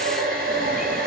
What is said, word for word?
(no speech)